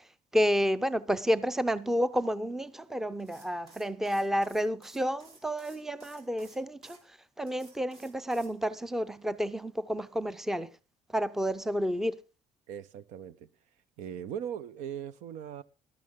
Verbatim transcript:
que, bueno, pues siempre se mantuvo como en un nicho, pero mira, a- frente a la reducción todavía más de ese nicho, también tienen que empezar a montarse sobre estrategias un poco más comerciales para poder sobrevivir. Exactamente. Eh, bueno, eh, fue una